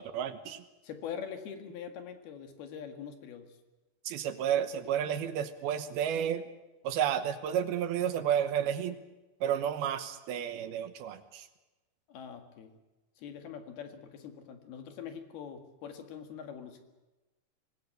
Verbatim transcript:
cuatro años. ¿Se puede reelegir inmediatamente o después de algunos periodos? Sí, se puede, se puede reelegir después de, o sea, después del primer periodo se puede reelegir, pero no más de, de ocho años. Ah, ok. Sí, déjame apuntar eso porque es importante. Nosotros en México, por eso tuvimos una revolución.